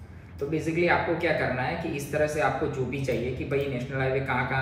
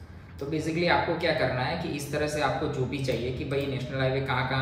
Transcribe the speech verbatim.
तो बेसिकली आपको क्या करना है कि इस तरह से आपको जो भी चाहिए कि भाई नेशनल हाईवे कहाँ कहाँ